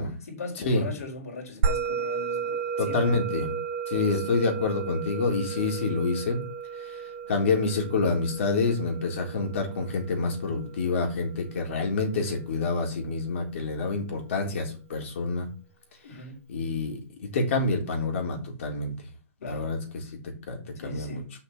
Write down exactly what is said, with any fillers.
Si pasas sí. por borracho, eres un borracho. Si pasas controlado, eres un borracho. Totalmente. Sí, estoy de acuerdo contigo. Y sí, sí lo hice. Cambié mi círculo de amistades. Me empecé a juntar con gente más productiva. Gente que realmente se cuidaba a sí misma. Que le daba importancia a su persona. Uh-huh. Y, y te cambia el panorama totalmente. Claro. La verdad es que sí te, te cambia sí, sí. mucho.